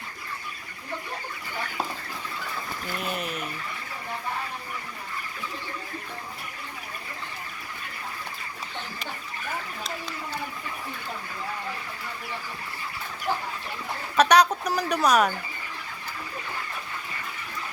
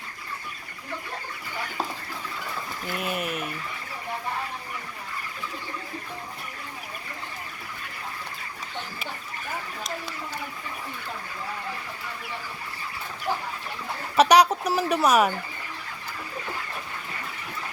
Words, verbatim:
Hmm. Katakot naman dumaan.